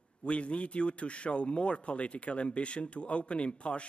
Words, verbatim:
We'll need you to show more political ambition to open in partial